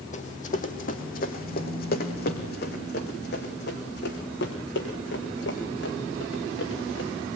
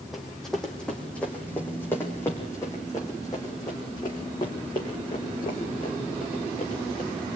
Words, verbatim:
(no speech)